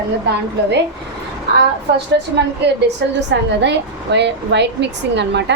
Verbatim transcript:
దాంట్లోవే first వచ్చి మనకి digital చూసాం కదా, వైట్ మిక్సింగ్ అనమాట.